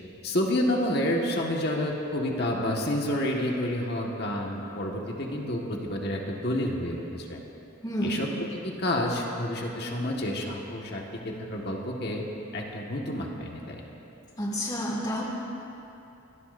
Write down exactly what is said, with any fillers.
Soviet আমলের সন্দেহজনক কবিতা বা সেন্সর এড়িয়ে তৈরি হওয়া গান পরবর্তীতে কিন্তু প্রতিবাদের একটা দলিল হয়ে উঠেছে। হুম। এসব প্রতীকী কাজ ভবিষ্যতের সমাজে সাহস আর টিকে থাকার গল্পকে একটা নতুন মাত্রা এনে দেয়। আচ্ছা, তাহলে